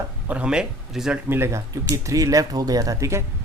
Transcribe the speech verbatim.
और हमें रिजल्ट मिलेगा, क्योंकि थ्री लेफ्ट हो गया था। ठीक है।